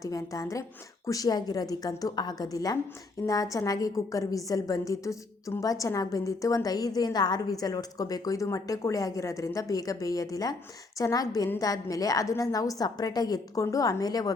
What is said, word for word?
ಅಂತ ಅಂದರೆ ಖುಷಿಯಾಗಿರೋದಕ್ಕಂತೂ ಆಗೋದಿಲ್ಲ. ಇನ್ನು ಚೆನ್ನಾಗಿ ಕುಕ್ಕರ್ ವಿಸಲ್ ಬಂದಿತ್ತು, ತುಂಬ ಚೆನ್ನಾಗಿ ಬಂದಿತ್ತು. ಒಂದು ಐದರಿಂದ ಆರು ವಿಸಲ್ ಹೊಡ್ಸ್ಕೋಬೇಕು. ಇದು ಮೊಟ್ಟೆ ಕೋಳಿ ಆಗಿರೋದ್ರಿಂದ ಬೇಗ ಬೇಯೋದಿಲ್ಲ. ಚೆನ್ನಾಗಿ ಬೆಂದಾದಮೇಲೆ ಅದನ್ನು ನಾವು ಸಪ್ರೇಟಾಗಿ ಎತ್ಕೊಂಡು ಆಮೇಲೆ